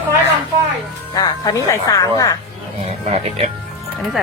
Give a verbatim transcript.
ป้ายบางป้ายอ่ะคันนี้ใส่สามค่ะนี่มา เอ็กซ์ เอฟ